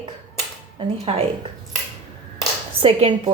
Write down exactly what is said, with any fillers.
आणि हा एक सेकंड